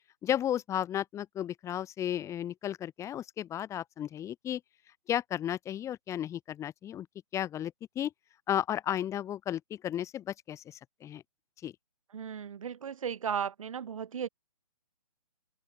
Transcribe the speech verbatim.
जब वो उस भावनात्मक बिखराव से अ, निकल कर के आए, उसके बाद आप समझाइए कि क्या करना चाहिए और क्या नहीं करना चाहिए, उनकी क्या गलती थी अ, और आइंदा वो गलती करने से बच कैसे सकते हैं? जी। हुँ, बिल्कुल सही कहा आपने ना बहुत ही